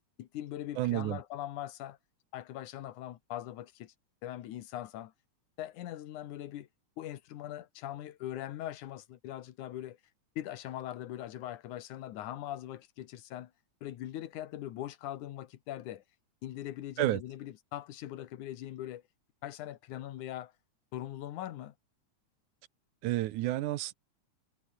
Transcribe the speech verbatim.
Gittiğin böyle bir Anladım. planlar falan varsa, arkadaşlarınla falan fazla vakit geçiren bir insansan ve en azından böyle bir bu enstrümanı çalmayı öğrenme aşamasında birazcık daha böyle ileri aşamalarda böyle acaba arkadaşlarınla daha mı az vakit geçirsen, böyle gündelik hayatta böyle boş kaldığın vakitlerde indirebileceğin ya da Evet. ne bileyim saf dışı bırakabileceğin böyle birkaç tane planın veya sorumluluğun var mı? Eee, yani as